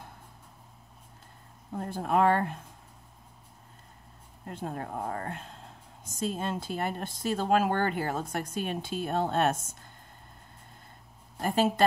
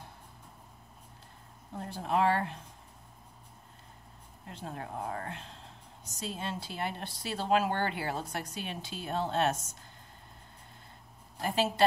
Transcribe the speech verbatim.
Well, there's an R. There's another R. C N T. I just see the one word here. It looks like C N T L S. I think that